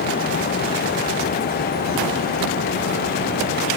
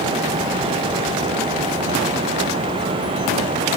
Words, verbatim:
(no speech)